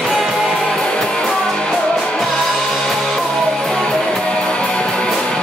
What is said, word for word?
(no speech)